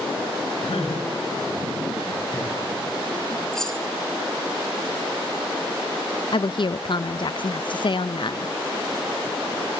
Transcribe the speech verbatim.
I will hear what Commander Jackson has to say on the matter.